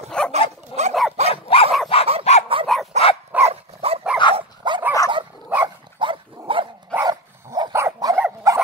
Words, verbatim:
(no speech)